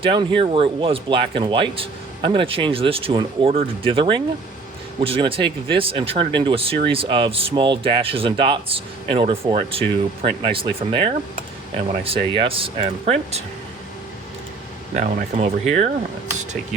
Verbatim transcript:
Down here where it was black and white, I'm going to change this to an ordered dithering, which is going to take this and turn it into a series of small dashes and dots in order for it to print nicely from there. And when I say yes and print, now when I come over here, let's take you